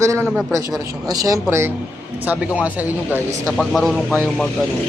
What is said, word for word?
Ganun lang naman presyo-presyo. At syempre, sabi ko nga sa inyo guys, kapag marunong kayo mag ano,